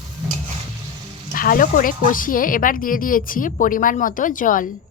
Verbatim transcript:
ভালো করে কষিয়ে এবার দিয়ে দিয়েছি পরিমাণ মতো জল।